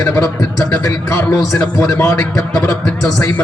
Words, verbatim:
Carlos in a Podemonic kept the